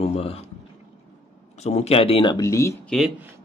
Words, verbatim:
rumah. So mungkin ada yang nak beli, okay.